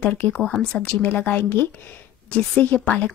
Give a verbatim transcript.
तड़के को हम सब्जी में लगाएंगे, जिससे ये पालक